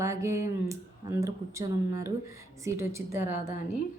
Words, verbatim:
అలాగే అందరూ కూర్చొని ఉన్నారు సీట్ వచ్చిద్దా రాదా అని.